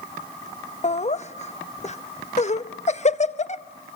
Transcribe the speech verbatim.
(no speech)